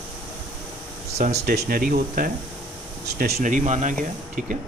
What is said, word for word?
सन stationery होता है, stationery माना गया, ठीक है।